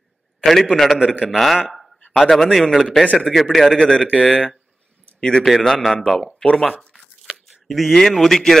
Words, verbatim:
கழிப்பு நடந்திருக்குன்னா அதை வந்து இவங்களுக்கு பேசுறதுக்கு எப்படி அருகதை இருக்கு? இது பேர் தான் நான் பாவம். பொறுமா? இது ஏன் உதிக்கிற